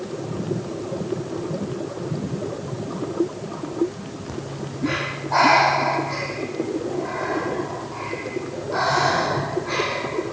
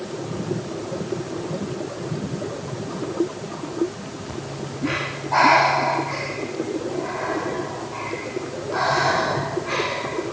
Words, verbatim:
(no speech)